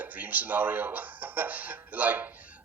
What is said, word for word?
dream scenario. Like